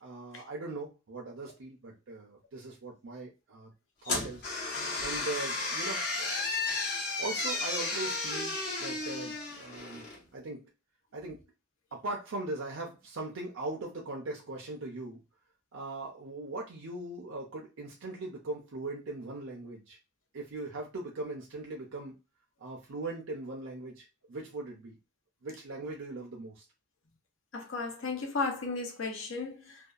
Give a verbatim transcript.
Uh, I don't know what others feel, but uh, this is what my uh, thought is. And uh, you know, also I always feel that uh, um, I think I think apart from this, I have something out of the context question to you. Uh, what you uh, could instantly become fluent in one language? If you have to become instantly become uh, fluent in one language, which would it be? Which language do you love the most? Of course, thank you for asking this question.